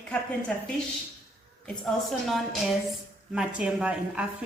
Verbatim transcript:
carpenter fish. It's also known as matemba in Africa.